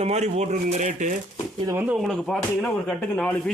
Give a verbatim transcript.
இந்த மாதிரி போட்டிருக்குங்க ரேட்டு. இது வந்து உங்களுக்கு பார்த்தீங்கன்னா ஒரு கட்டுக்கு நாலு பீஸ்